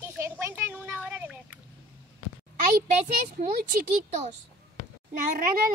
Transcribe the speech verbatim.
y se encuentra en una hora de Veracruz. Hay peces muy chiquitos. La rana